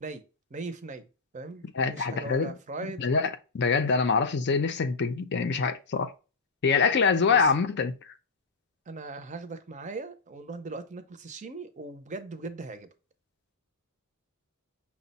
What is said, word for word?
ني ني في ني، فاهم؟ يعني مش اللي هو لا حاجة- فرايد. لا بجد انا ما اعرفش ازاي نفسك بج... يعني مش عارف صراحه. هي الاكل اذواق بص، عامه. انا هاخدك معايا ونروح دلوقتي ناكل ساشيمي، وبجد بجد هيعجبك.